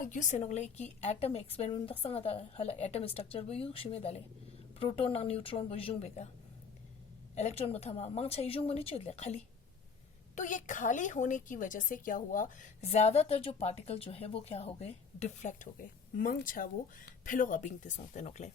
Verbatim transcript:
Yu senokle ki atom experiment tak sanga ta hala atom structure bu yu shime dale proton nang neutron bu jung beka electron बथमा मंग छई Jung money चले खाली तो ये खाली होने की वजह से क्या हुआ ज्यादातर जो पार्टिकल जो है वो क्या हो गए डिफ्लेक्ट हो गए मंग छा वो फेलो गबिंग ते संते नोकले